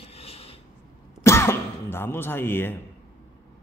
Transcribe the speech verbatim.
나무 사이에